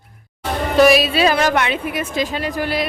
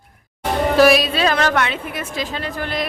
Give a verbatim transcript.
তো এই যে আমরা বাড়ি থেকে স্টেশনে চলে